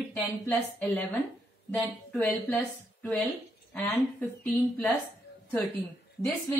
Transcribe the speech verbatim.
ten plus eleven, then twelve plus twelve and fifteen plus thirteen. This will